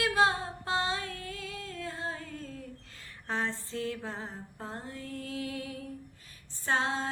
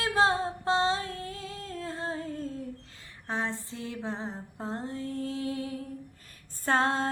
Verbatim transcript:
बापाए हाय आसे बापाए सा